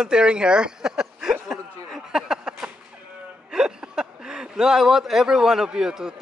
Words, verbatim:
Volunteering here. No, I want every one of you to